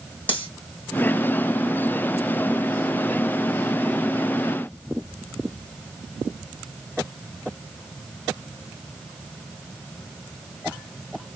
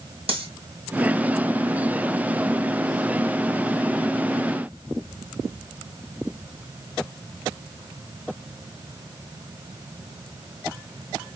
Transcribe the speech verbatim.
(no speech)